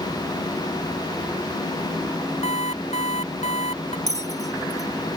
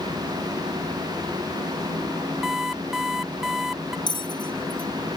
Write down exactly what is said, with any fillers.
(no speech)